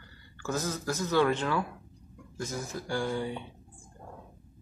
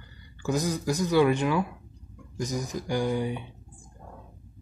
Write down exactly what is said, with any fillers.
because this is this is the original. This is a